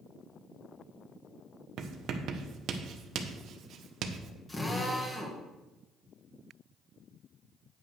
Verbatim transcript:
(no speech)